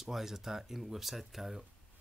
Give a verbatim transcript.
oo haysata in website-kaaga